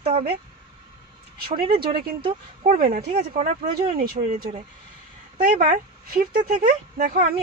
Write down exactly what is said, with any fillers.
করতে হবে, শরীরের জোরে কিন্তু করবে না, ঠিক আছে, করার প্রয়োজনই নেই শরীরের জোরে। তো এবার ফিফথ থেকে দেখো আমি